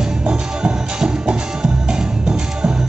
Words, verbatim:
(no speech)